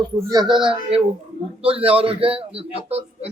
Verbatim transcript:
સૂચિ હશે ને એ ઉઠતો જ રહેવાનો છે અને સતત